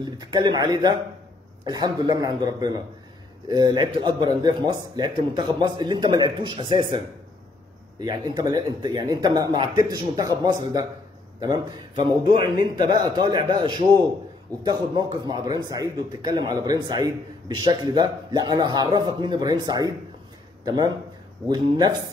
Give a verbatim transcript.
اللي بتتكلم عليه ده الحمد لله من عند ربنا. لعبت الاكبر انديه في مصر، لعبت منتخب مصر اللي انت ما لعبتوش اساسا. يعني انت ما انت يعني انت ما عتبتش منتخب مصر ده، تمام؟ فموضوع ان انت بقى طالع بقى شو وبتاخد موقف مع ابراهيم سعيد وبتتكلم على ابراهيم سعيد بالشكل ده، لا انا هعرفك مين ابراهيم سعيد، تمام؟ والنفس